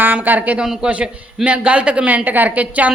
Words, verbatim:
ਨਾਮ ਕਰਕੇ ਤੁਹਾਨੂੰ ਕੁਝ ਮੈਂ ਗਲਤ ਕਮੈਂਟ ਕਰਕੇ ਚੰਦ